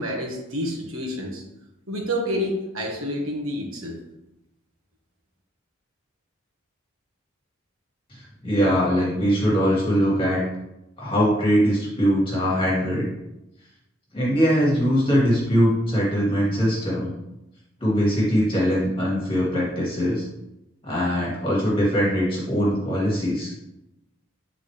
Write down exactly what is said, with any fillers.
manage these situations without any isolating the itself. Yeah, like we should also look at how trade disputes are handled. India has used the dispute settlement system to basically challenge unfair practices and also defend its own policies.